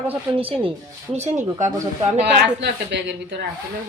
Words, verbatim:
কাগজপত্র নিচে নি নিচে নি গো কাগজপত্র আমি আসলো একটা ব্যাগের ভিতরে আসলো